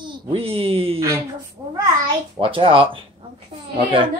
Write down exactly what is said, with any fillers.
Wee. And right. Watch out. Okay. Okay.